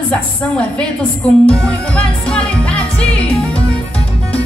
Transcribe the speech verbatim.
Realização, eventos com muito mais qualidade.